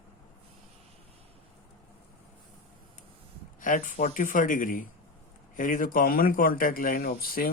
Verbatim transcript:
At forty-five degree, here is the common contact line of same